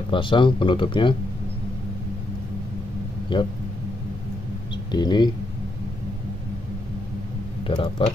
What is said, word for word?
pasang penutupnya. Yap, seperti ini, udah rapat.